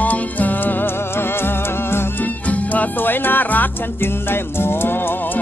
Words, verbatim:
องเธอเธอสวยน่ารักฉันจึงได้มอง